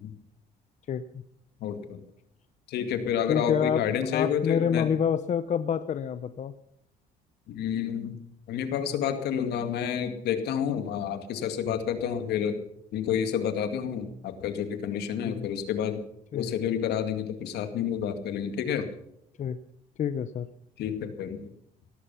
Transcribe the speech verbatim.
ठीक है। ओके। ठीक है, फिर अगर ठीक है, आपको आप गाइडेंस चाहिए आप होगी तो मेरे मैं मम्मी पापा से कब बात करेंगे, आप बताओ। हम्म, मम्मी पापा से बात कर लूंगा। मैं देखता हूँ, आ, आपके सर से बात करता हूँ, फिर उनको ये सब बताता हूँ आपका जो भी कंडीशन है, फिर उसके बाद वो ठीक शेड्यूल करा देंगे, तो फिर साथ में हम लोग बात कर लेंगे, ठीक है। ठीक ठीक है सर। ठीक है फिर।